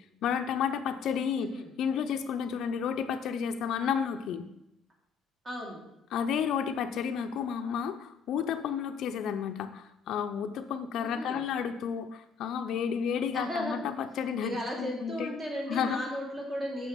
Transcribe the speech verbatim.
మనం టమాటా పచ్చడి ఇంట్లో చేసుకుంటాం చూడండి. రోటి పచ్చడి చేస్తాం అన్నంలోకి. అవును. అదే రోటి పచ్చడి మాకు మా అమ్మ ఊతప్పంలోకి చేసేదనమాట. ఆ ఊతప్పం కర్ర హుహు. కరలాడుతూ ఆ వేడి వేడిగా టమాటా పచ్చడి మీరలా నంచుకుంటూ చెప్తూ ఉంటే ఉంటేనండి నా నోట్లో కూడా నీళ్ళు